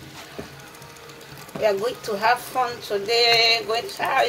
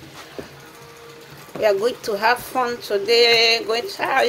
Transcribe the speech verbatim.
We are going to have fun today. Going to, how